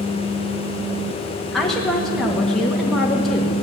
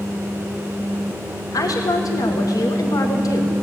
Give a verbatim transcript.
I should like to know what you and Marvin do.